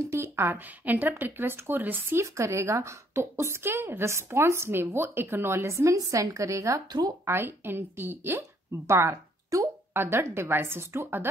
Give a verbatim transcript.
T R interrupt request को receive करेगा तो उसके रिस्पॉन्स में वो एक्नॉलेजमेंट सेंड करेगा through I N T A bar to other devices to other